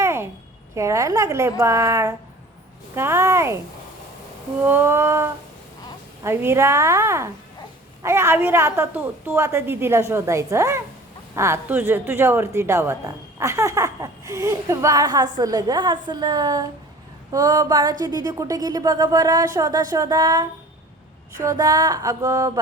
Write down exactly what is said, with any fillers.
काय खेळायला लागले बाळ? काय हो अविरा? अय अविरा, आता तू तू आता दीदीला शोधायचं. हां तुझ तुझ्यावरती डाव आता. बाळ हसलं ग हसलं. हो बाळाची दीदी कुठे गेली बघा बरं. शोधा शोधा शोधा. अगं